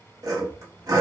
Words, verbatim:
(no speech)